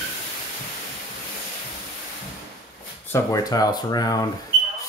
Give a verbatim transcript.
subway tile surround.